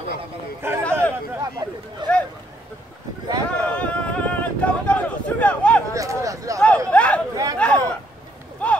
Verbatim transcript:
走走，随便，走，来，走，走。